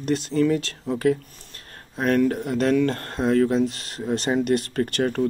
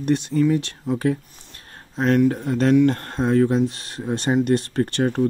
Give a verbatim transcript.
this image, okay, and then uh, you can uh, send this picture to